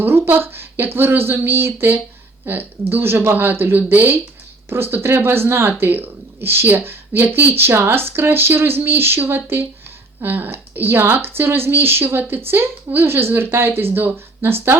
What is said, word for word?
В групах, як ви розумієте, дуже багато людей. Просто треба знати ще, в який час краще розміщувати, як це розміщувати. Це ви вже звертаєтесь до наставника.